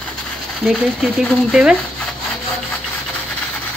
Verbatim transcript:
देखिए सीटी घूमते हुए।